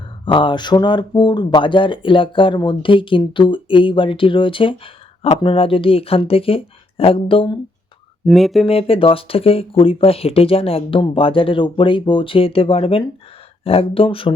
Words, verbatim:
সোনারপুর বাজার এলাকার মধ্যেই কিন্তু এই বাড়িটি রয়েছে। আপনারা যদি এখান থেকে একদম মেপে মেপে দশ থেকে কুড়ি পা হেঁটে যান, একদম বাজারের ওপরেই পৌঁছে যেতে পারবেন। একদম